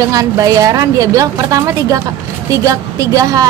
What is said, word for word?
Dengan bayaran dia bilang pertama tiga tiga tiga